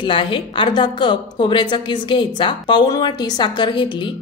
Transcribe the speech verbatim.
आहे. अर्धा कप खोबऱ्याचा किस घ्यायचा, पाऊण वाटी साखर घेतली,